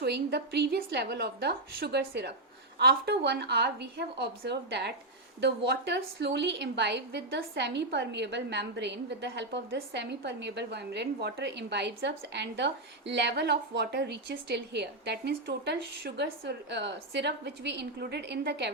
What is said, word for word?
showing the previous level of the sugar syrup. After one hour, we have observed that the water slowly imbibed with the semi-permeable membrane. With the help of this semi-permeable membrane, water imbibes up and the level of water reaches till here. That means total sugar uh, syrup which we included in the cavity